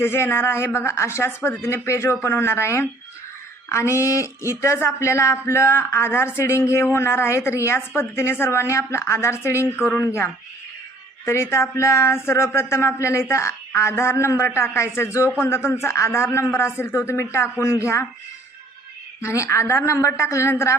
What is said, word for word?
जे जे येणार आहे बघा, अशाच पद्धतीने पेज ओपन होणार आहे आणि इथंच आपल्याला आपलं आधार सीडिंग हे होणार आहे. तर याच पद्धतीने सर्वांनी आपलं आधार सीडिंग करून घ्या. तर इथं आपला सर्वप्रथम आपल्याला इथं आधार नंबर टाकायचा, जो कोणता तुमचा आधार नंबर असेल तो तुम्ही टाकून घ्या. आणि आधार नंबर टाकल्यानंतर